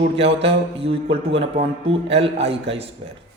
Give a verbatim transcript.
क्या होता है, u equal to one upon two L I का स्क्वायर।